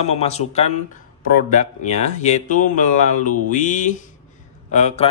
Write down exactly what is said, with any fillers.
memasukkan produknya yaitu melalui uh,